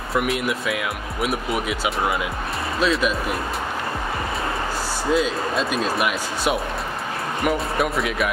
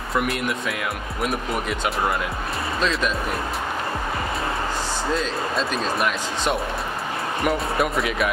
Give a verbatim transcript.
from me and the fam when the pool gets up and running. Look at that thing. Sick. That thing is nice. So, don't forget, guys.